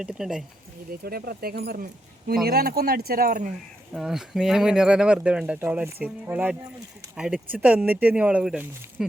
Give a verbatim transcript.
ഇട്ടിട്ടുണ്ടേ ഇതിലൂടെ പ്രത്യേകം പറഞ്ഞു മുനീറാനൊക്കെ ഒന്ന് അടിച്ചരാ പറഞ്ഞു. ആ നീ മുനീറാനെ വെറുതെ വേണ്ട കേട്ടോ, ഓളെ അടിച്ച് ഓളെ അടിച്ച് തന്നിട്ട് നീ ഓളെ വിടണ്ട.